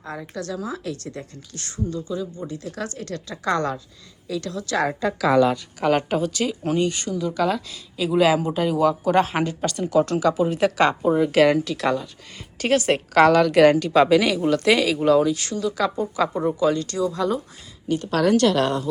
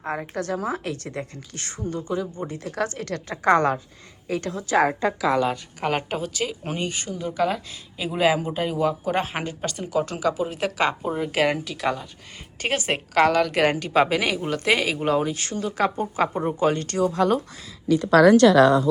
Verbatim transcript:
আর একটা জামা এই যে দেখেন কি সুন্দর করে বডিতে কাজ, এটা একটা কালার, এইটা হচ্ছে আরেকটা কালার, কালারটা হচ্ছে অনেক সুন্দর কালার। এগুলো এমব্রয়ডারি ওয়ার্ক করা, হান্ড্রেড পার্সেন্ট কটন কাপড়ের ভিতরে, কাপড়ের গ্যারান্টি কালার, ঠিক আছে, কালার গ্যারান্টি পাবেন এগুলোতে। এগুলো অনেক সুন্দর কাপড়, কাপড়ের কোয়ালিটিও ভালো, নিতে পারেন যারা